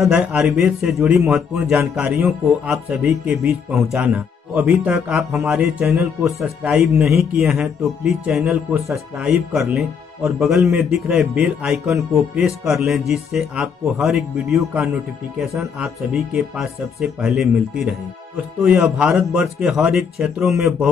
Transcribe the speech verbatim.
आयुर्वेद से जुड़ी महत्वपूर्ण जानकारियों को आप सभी के बीच पहुंचाना। तो अभी तक आप हमारे चैनल को सब्सक्राइब नहीं किए हैं तो प्लीज चैनल को सब्सक्राइब कर लें और बगल में दिख रहे बेल आइकन को प्रेस कर लें, जिससे आपको हर एक वीडियो का नोटिफिकेशन आप सभी के पास सबसे पहले मिलती रहे। दोस्तों, यह भारत वर्ष के हर एक क्षेत्रों में बहुत